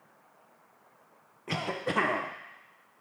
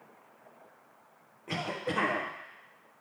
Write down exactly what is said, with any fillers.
(no speech)